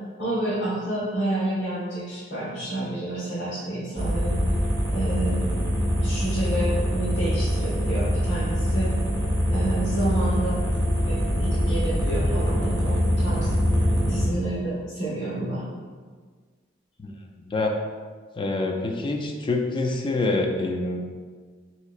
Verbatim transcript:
Ama böyle akla hayale gelmeyecek süper güçler biri mesela, işte, insanların, eee, düşüncelerini değiştirebiliyor. Bir tanesi, eee, zamanda, eee, gidip gelebiliyor falan. O tarz dizileri de seviyorum ben. Ya, eee, peki hiç Türk dizisi ve, emm